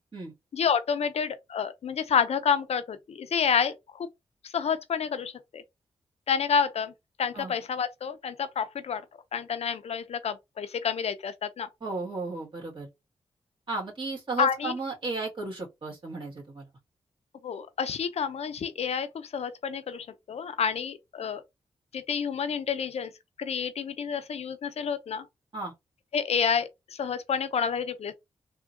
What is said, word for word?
हं. जी ऑटोमेटेड अ, म्हणजे साधं काम करत होती. जे एआय खूप सहजपणे करू शकते. त्याने काय होतं, त्यांचा हां. पैसा वाचतो, त्यांचा प्रॉफिट वाढतो. कारण त्यांना एम्प्लॉईजला क पैसे कमी द्यायचे असतात ना. हो, हो, हो. बरोबर. हां, मग ती सहज आणि कामं एआय करू शकतो असं म्हणायचंय तुम्हाला. हो, अशी कामं जी एआय खूप सहजपणे करू शकतो आणि अ, जिथे ह्युमन इंटेलिजन्स, क्रिएटिव्हिटी जर असं यूज नसेल होत ना, हां. हे एआय सहजपणे कोणालाही रिप्लेस